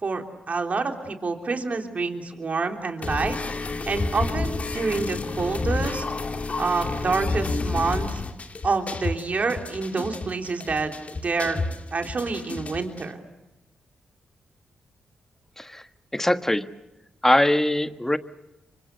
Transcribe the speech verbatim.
For a lot of people, Christmas brings warmth and light, and often during the coldest, um, darkest month of the year in those places that they're actually in winter. Exactly. I